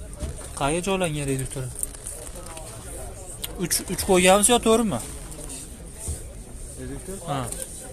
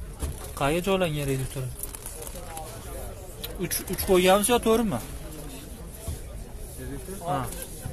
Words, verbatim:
Qayerga joylangan reduktor? uch uch qo'yganmiz yo to'rtmi? Ha.